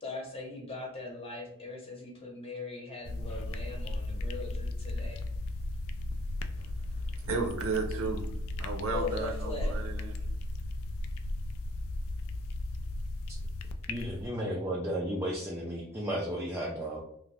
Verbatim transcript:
So I say he bought that life ever since he put Mary had his little lamb on the grill today. It was good too. I'm well done. No blood in it. You, you made well done. You wasting the meat. You might as well eat hot dog.